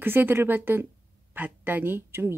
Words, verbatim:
그새들을 봤던, 봤다니 좀